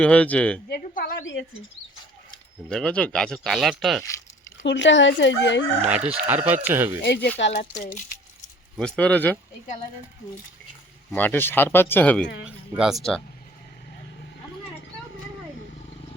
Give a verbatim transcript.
হয়েছে জেঠু পালা দিয়েছে দেখো গাছের কালারটা ফুলটা হয়েছে ওই যে মাটি সার পাচ্ছে হবে এই যে কালারটা বুঝতে পেরেছো এই কালারের ফুল মাটি সার পাচ্ছে হবে গাছটা